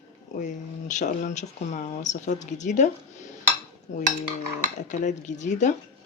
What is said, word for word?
وإن شاء الله نشوفكم مع وصفات جديدة وأكلات جديدة.